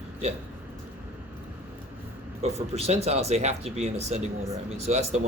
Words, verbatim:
Yeah. But for percentiles, they have to be in ascending order. I mean, so that's the one.